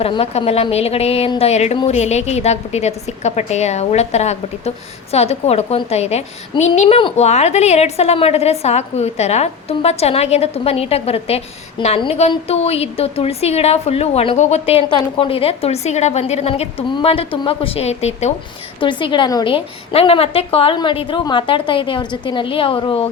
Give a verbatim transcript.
ಬ್ರಹ್ಮಕಮಲ ಮೇಲ್ಗಡೆಯಿಂದ ಎರಡು ಮೂರು ಎಲೆಗೆ ಇದಾಗ್ಬಿಟ್ಟಿದೆ, ಅದು ಸಿಕ್ಕಾಪಟ್ಟೆ ಹುಳ ಥರ ಆಗ್ಬಿಟ್ಟಿತ್ತು. ಸೊ ಅದಕ್ಕೂ ಹೊಡ್ಕೊತಾ ಇದೆ. ಮಿನಿಮಮ್ ವಾರದಲ್ಲಿ ಎರಡು ಸಲ ಮಾಡಿದ್ರೆ ಸಾಕು. ಈ ಥರ ತುಂಬ ಚೆನ್ನಾಗಿ ಅಂದರೆ ತುಂಬ ನೀಟಾಗಿ ಬರುತ್ತೆ. ನನಗಂತೂ ಇದು ತುಳಸಿ ಗಿಡ ಫುಲ್ಲು ಒಣಗೋಗುತ್ತೆ ಅಂತ ಅಂದ್ಕೊಂಡಿದೆ. ತುಳಸಿ ಗಿಡ ಬಂದಿರೋ ನನಗೆ ತುಂಬ ಅಂದರೆ ತುಂಬ ಖುಷಿ ಆಯ್ತಿತ್ತು ತುಳಸಿ ಗಿಡ ನೋಡಿ. ನಂಗೆ ನಮ್ಮ ಅತ್ತೆ ಕಾಲ್ ಮಾಡಿದರು, ಮಾತಾಡ್ತಾ ಇದ್ದೆ ಅವ್ರ ಜೊತೆಯಲ್ಲಿ. ಅವರು